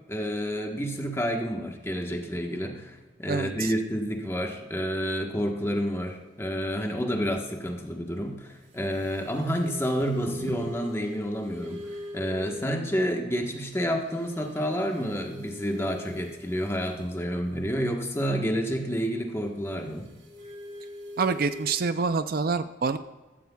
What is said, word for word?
Eee, bir sürü kaygım var gelecekle ilgili. Eee, Evet. belirsizlik var, eee, korkularım var. Eee, hani o da biraz sıkıntılı bir durum. Eee, ama hangisi ağır basıyor ondan da emin olamıyorum. Eee, sence geçmişte yaptığımız hatalar mı bizi daha çok etkiliyor, hayatımıza yön veriyor, yoksa gelecekle ilgili korkular mı? Ama geçmişte yapılan hatalar bana